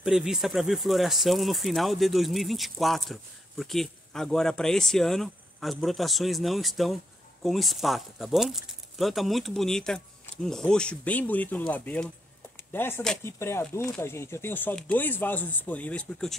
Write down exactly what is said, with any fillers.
prevista para vir floração no final de dois mil e vinte e quatro, porque agora para esse ano as brotações não estão com espata, tá bom? Planta muito bonita, um roxo bem bonito no labelo. Dessa daqui pré-adulta, gente, eu tenho só dois vasos disponíveis porque eu tive